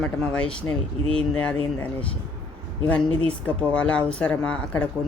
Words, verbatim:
అన్నమాట మా వైష్ణవి. ఇది ఏంది అదేంది అనేసి ఇవన్నీ తీసుకుపోవాలా అవసరమా, అక్కడ కొన్ని